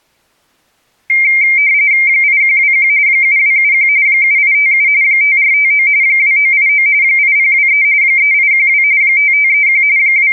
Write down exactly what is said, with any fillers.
(no speech)